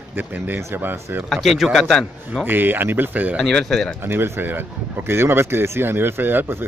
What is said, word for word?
dependencia va a ser aquí afectados. En Yucatán, ¿no? Eh, a nivel federal. A nivel federal. A nivel federal. Porque de una vez que decía a nivel federal, pues